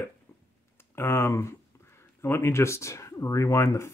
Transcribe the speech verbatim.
Um, let me just rewind the